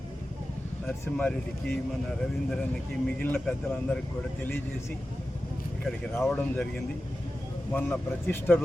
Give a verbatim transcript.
నరసింహారెడ్డికి, మన రవీంద్రన్కి, మిగిలిన పెద్దలందరికీ కూడా తెలియజేసి ఇక్కడికి రావడం జరిగింది. మొన్న ప్రతిష్ట